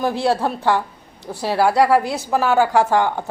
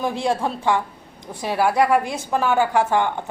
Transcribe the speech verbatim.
में भी अधम था, उसने राजा का वेश बना रखा था।